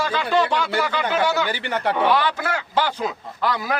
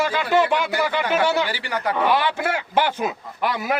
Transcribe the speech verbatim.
काटो बात ना काटो दादा मेरी भी ना काटो आपने बात सुन हमने